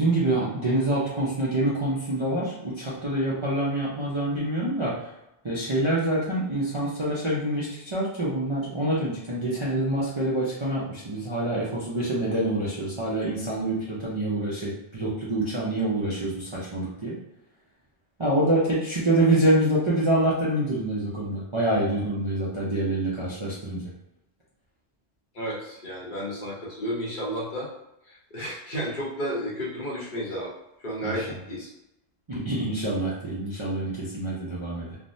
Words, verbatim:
Dediğim gibi denizaltı konusunda, gemi konusunda var. Uçakta da yaparlar mı yapmazlar mı bilmiyorum da. E, şeyler zaten insansız araçlar gün geçtikçe artıyor bunlar. Ona dönecek. Yani geçen Elon Musk öyle bir açıklama yapmıştı. Biz hala F otuz beşe neden uğraşıyoruz? Hala insanlı bir pilota niye uğraşıyoruz? Pilotlu bir uçağa niye uğraşıyoruz bu saçmalık diye. Ha, orada tek şükredebileceğimiz nokta biz Allah'tan iyi durumdayız o konuda. Bayağı iyi durumdayız hatta diğerleriyle karşılaştırınca. Evet, yani ben de sana katılıyorum. İnşallah da yani çok da kötü duruma düşmeyiz abi. Şu an gayet iyiyiz. İnşallah değil. İnşallah kesilmez de devam eder.